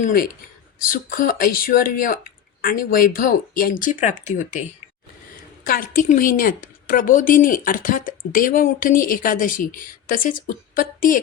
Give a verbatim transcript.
मुळे सुख, ऐश्वर्य आणि वैभव यांची प्राप्ती होते. कार्तिक महिन्यात प्रबोधिनी अर्थात देवउठणी एकादशी तसेच उत्पत्ती